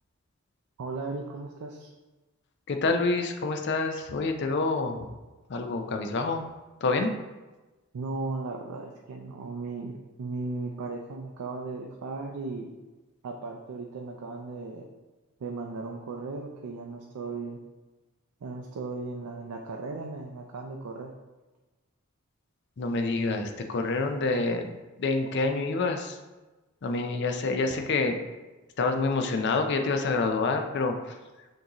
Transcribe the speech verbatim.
Hola Ari, ¿cómo estás? ¿Qué tal, Luis? ¿Cómo estás? Oye, te veo algo cabizbajo. ¿Todo bien? No, la verdad es que no, mi, mi, mi pareja me acaba de dejar y aparte ahorita me acaban de, de mandar un correo que ya no estoy, ya no estoy en la, en la carrera, me, me acaban de correr. No me digas, ¿te corrieron de, de en qué año ibas? A mí ya sé, ya sé que estabas muy emocionado, que ya te ibas a graduar, pero